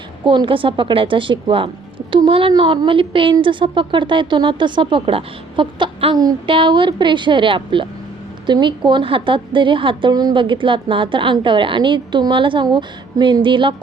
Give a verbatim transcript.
कोण कसा पकडायचा शिकवा. तुम्हाला नॉर्मली पेन जसा पकडता येतो ना तसा पकडा, फक्त अंगठ्यावर प्रेशर आहे आपलं. तुम्ही कोण हातात जरी हाताळून बघितलात ना तर अंगठ्यावर आहे. आणि तुम्हाला सांगू, मेहंदीला